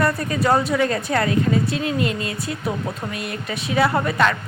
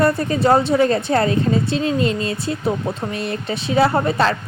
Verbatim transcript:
থেকে জল ঝরে গেছে আর এখানে চিনি নিয়ে নিয়েছি। তো প্রথমেই একটা শিরা হবে, তারপর